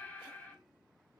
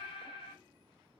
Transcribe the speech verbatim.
(no speech)